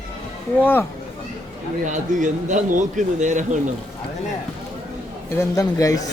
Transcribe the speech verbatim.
അത് എന്താ നോക്കുന്നു നേരെ കാണണം. ഇതെന്താണ് ഗൈസ്?